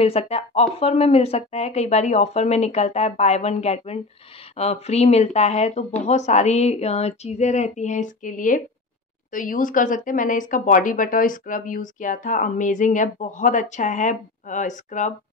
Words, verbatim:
मिल सकता है, ऑफ़र में मिल सकता है, कई बार ऑफ़र में निकलता है, by one get one free मिलता है। तो बहुत सारी चीज़ें रहती हैं इसके लिए, तो यूज़ कर सकते हैं। मैंने इसका बॉडी बटर स्क्रब यूज़ किया था, अमेजिंग है, बहुत अच्छा है स्क्रब,